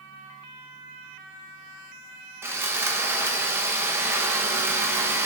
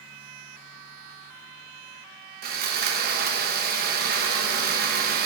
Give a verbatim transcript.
(no speech)